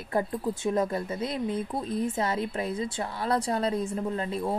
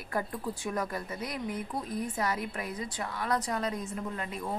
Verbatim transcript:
కట్టు కుచ్చులోకి వెళ్తుంది. మీకు ఈ శారీ ప్రైస్ చాలా చాలా రీజనబుల్ అండి.